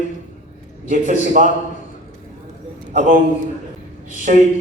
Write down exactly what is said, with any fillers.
জেফে সিবাক এবং সেই